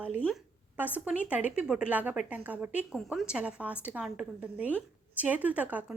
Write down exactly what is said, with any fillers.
పసుపుని తడిపి బొట్టులాగా పెట్టాం కాబట్టి కుంకుమ చాలా ఫాస్ట్గా అంటుకుంటుంది. చేతులతో కాకుండా